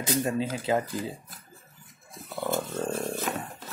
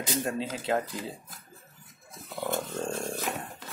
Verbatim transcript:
Setting करनी है क्या चीज़ है। और